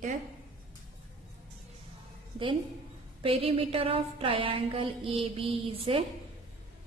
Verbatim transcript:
Then perimeter of triangle A B is a